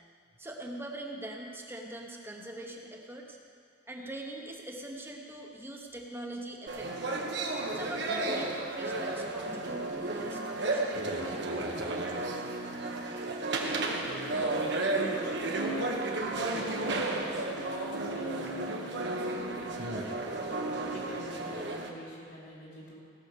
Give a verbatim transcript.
So, empowering them strengthens conservation efforts, and training is essential to use technology effectively. So, government research on drone roles and technology changes.